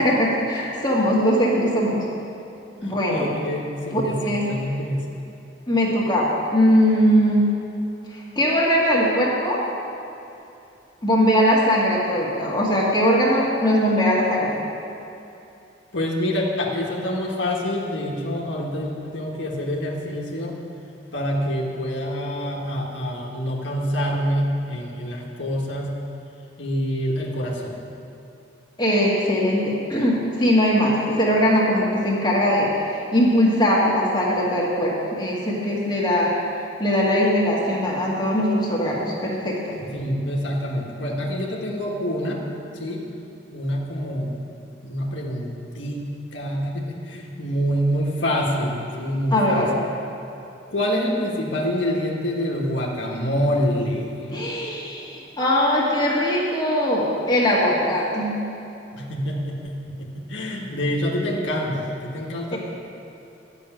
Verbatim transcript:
Somos los que somos. Bueno, Porque sí, pues exactamente eso. me toca. Mm, ¿qué órgano del cuerpo bombea la sangre a todo? O sea, ¿qué órgano nos bombea la sangre? Pues mira, aquí eso está muy fácil. De hecho, ahorita tengo que hacer ejercicio para que pueda a- a no cansarme en, en las cosas y el corazón. Excelente. Sí, no hay más. Es el órgano como que se encarga de impulsar la sangre al cuerpo. Es el que le da, le da la irrigación a, a todos los órganos. Perfecto. Sí, exactamente. Bueno, aquí yo te tengo una, ¿sí? Una como una preguntita muy, muy fácil, ¿sí? Muy A ver. fácil. ¿Cuál es el principal ingrediente del guacamole? ¡Ay, qué rico! El aguacate. De hecho, a ti te encanta, a ti te encanta.